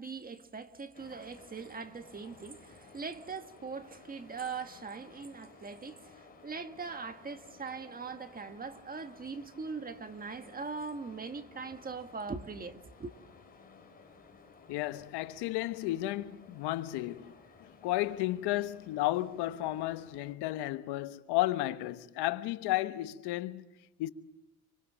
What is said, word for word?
be expected to the excel at the same thing. Let the sports kid uh, shine in athletics. Let the artist shine on the canvas. A dream school recognize uh, many kinds of uh, brilliance. Yes, excellence isn't one shape. Quiet thinkers, loud performers, gentle helpers, all matters. Every child strength is